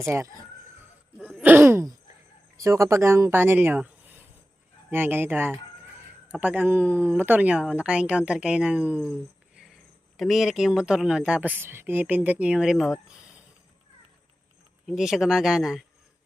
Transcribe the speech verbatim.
Sir. So kapag ang panel nyo, yan ganito ha, kapag ang motor nyo, naka-encounter kayo ng tumirik yung motor nun, tapos pinipindot nyo yung remote, hindi siya gumagana,